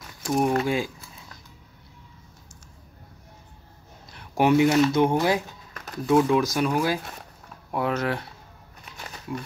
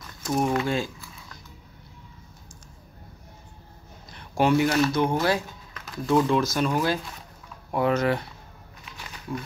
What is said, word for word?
to हो गए, combi gun दो हो गए, दो डोरसन हो गए और